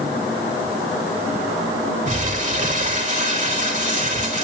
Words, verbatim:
(no speech)